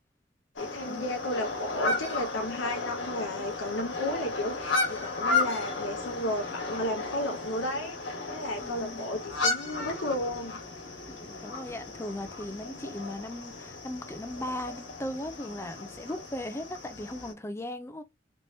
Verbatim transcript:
Chị tham gia câu lạc bộ chắc là tầm hai năm rồi, còn năm cuối là kiểu chị bạn đi làm về xong rồi bạn mà làm khóa luận nữa đấy, thế là câu lạc bộ chị cũng mất luôn. Đúng rồi ạ, thường là thì mấy chị mà năm năm kiểu năm ba, năm tư á thường là sẽ rút về hết á, tại vì không còn thời gian nữa.